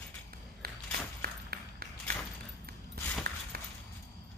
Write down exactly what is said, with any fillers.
(no speech)